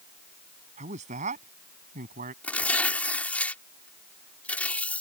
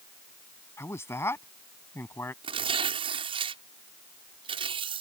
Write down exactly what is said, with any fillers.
How was that? He inquired.